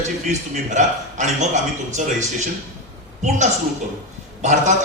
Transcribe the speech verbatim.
Fees तुम्ही भरा आणि मग आम्ही तुमचं रजिस्ट्रेशन पुन्हा सुरू करू. भारतात